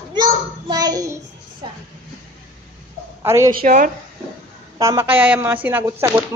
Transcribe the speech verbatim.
Look, my son. Are you sure? Tama kaya yung mga sinagot-sagot mo?